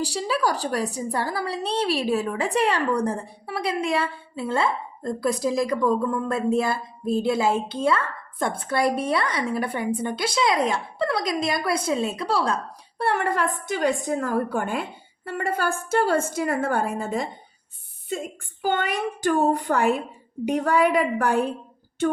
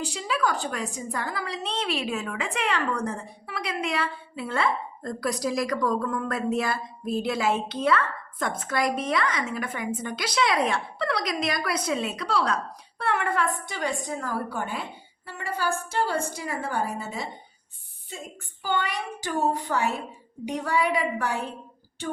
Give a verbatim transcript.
മിഷന്റെ കുറച്ച് ക്വസ്റ്റ്യൻസ് ആണ് നമ്മൾ ഇന്ന് ഈ വീഡിയോയിലൂടെ ചെയ്യാൻ പോകുന്നത്. നമുക്ക് എന്ത് ചെയ്യാം, നിങ്ങൾ ക്വസ്റ്റ്യനിലേക്ക് പോകും മുമ്പ് എന്ത് ചെയ്യുക, വീഡിയോ ലൈക്ക് ചെയ്യുക, സബ്സ്ക്രൈബ് ചെയ്യുക, നിങ്ങളുടെ ഫ്രണ്ട്സിനൊക്കെ ഷെയർ ചെയ്യുക. അപ്പോൾ നമുക്ക് എന്ത് ചെയ്യാം, ക്വസ്റ്റ്യനിലേക്ക് പോകാം. അപ്പോൾ നമ്മുടെ ഫസ്റ്റ് ക്വസ്റ്റ്യൻ നോക്കിക്കോണേ. നമ്മുടെ ഫസ്റ്റ് ക്വസ്റ്റ്യൻ എന്ന് പറയുന്നത് six point two five divided by two